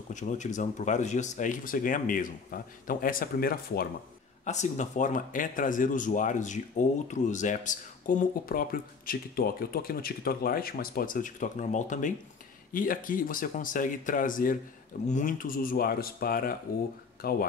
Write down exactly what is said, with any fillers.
continua utilizando por vários dias, é aí que você ganha mesmo. Tá? Então essa é a primeira forma. A segunda forma é trazer usuários de outros apps, como o próprio TikTok. Eu estou aqui no TikTok Lite, mas pode ser o TikTok normal também. E aqui você consegue trazer muitos usuários para o Kawaii.